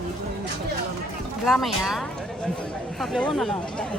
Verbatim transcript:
Wala maya? Tatlo na lang.